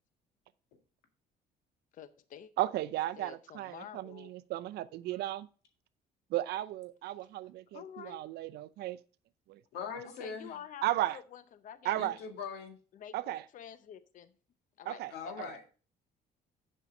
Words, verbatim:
Cause they Okay, yeah, I got a said client coming tomorrow. in, so I'm gonna have to get off. But I will I will holler back at All you right. all later, okay? All right, Okay, you sir. all have All a right. good one, cause I All gotta You right. too, Brian. make Okay. that transition. All right, Okay. bye All bye. right.